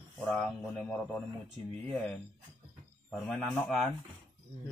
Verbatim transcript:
Ora nggone marotone muji biyen. Bar main anok kan.